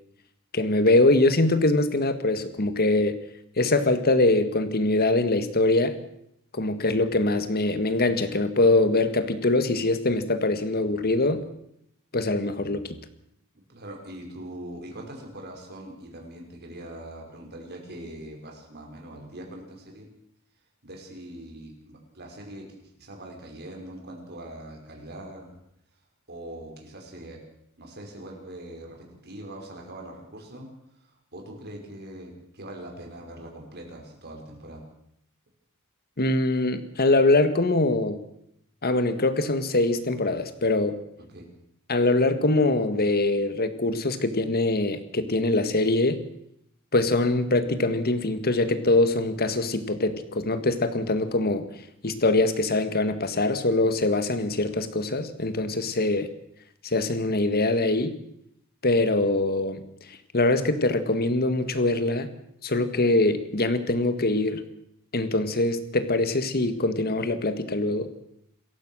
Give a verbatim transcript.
que me veo y yo siento que es más que nada por eso, como que esa falta de continuidad en la historia, como que es lo que más me, me engancha, que me puedo ver capítulos y si este me está pareciendo aburrido, pues a lo mejor lo quito. Claro, ¿y tú, y cuántas temporadas son? Y también te quería preguntar, ya que vas más o menos al día con esta serie, de si la serie qui- quizás va decayendo en cuanto a calidad, o quizás se, no sé, se vuelve repetitiva o se le acaban los recursos, o tú crees que, que vale la pena verla completa, así todas las temporadas. Mm, al hablar como... Ah, bueno, y creo que son seis temporadas, pero Ok, al hablar como de recursos que tiene, que tiene la serie, pues son prácticamente infinitos, ya que todos son casos hipotéticos. No te está contando como historias que saben que van a pasar, solo se basan en ciertas cosas, entonces se, se hacen una idea de ahí. Pero la verdad es que te recomiendo mucho verla, solo que ya me tengo que ir. Entonces, ¿te parece si continuamos la plática luego?